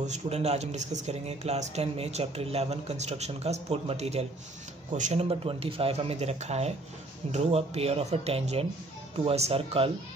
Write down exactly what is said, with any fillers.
Student आज हम discuss करेंगे क्लास टेन में चैप्टर इलेवन कंस्ट्रक्शन का support material. Question number twenty five हमें दे रखा है, draw a pair of a tangent to a circle